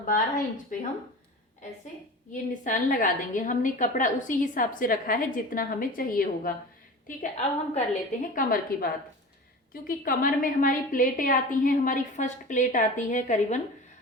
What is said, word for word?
बारह इंच पे हम ऐसे ये निशान लगा देंगे। हमने कपड़ा उसी हिसाब से रखा है जितना हमें चाहिए होगा, ठीक है। अब हम कर लेते हैं कमर की बात, क्योंकि कमर में हमारी प्लेटें आती हैं, हमारी फर्स्ट प्लेट आती है करीबन